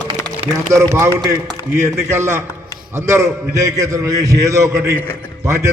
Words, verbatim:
మీ అందరూ బాగుండి ఈ ఎన్నికల్లో అందరూ విజయకేతనం వేసి ఏదో ఒకటి బాధ్యత